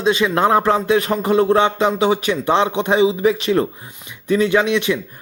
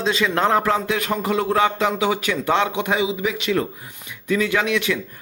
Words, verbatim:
দেশের নানা প্রান্তের সংখ্যালঘুরা আক্রান্ত হচ্ছেন তার কথায় উদ্বেগ ছিল। তিনি জানিয়েছেন,